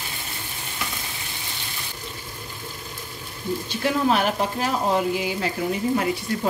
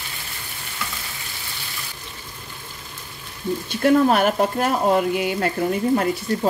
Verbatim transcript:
chicken हमारा पक रहा है और ये मैकरोनी भी हमारी अच्छे से